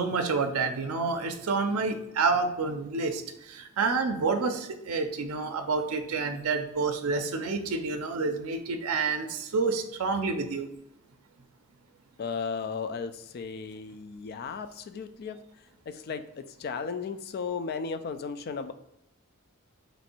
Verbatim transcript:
so much about that. You know, it's on my app list. And what was it, you know, about it and that was resonated, you know, resonated and so strongly with you? Uh, I'll say yeah, absolutely. It's like it's challenging so many of assumption about